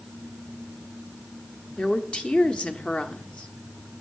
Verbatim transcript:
There were tears in her eyes.